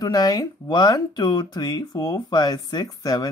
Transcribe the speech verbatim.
to nine. one, two, three, four, five, six, seven.